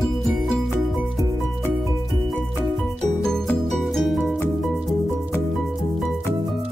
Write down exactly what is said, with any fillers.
(no speech)